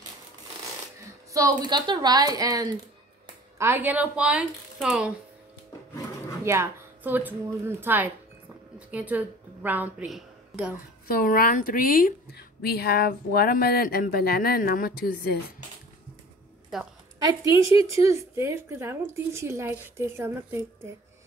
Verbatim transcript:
So we got the ride and I get up on. So yeah. So it's tied. Let's get to round three. Go. So round three, we have watermelon and banana, and I'm gonna choose this. Go. I think she chose this because I don't think she likes this. So I'm gonna pick this.